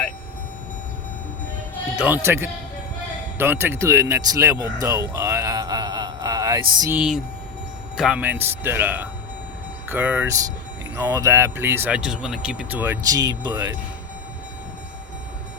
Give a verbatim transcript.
Don't take it. Don't take it to the next level, though. I I I, I seen comments that uh curse and all that. Please, I just want to keep it to a G, but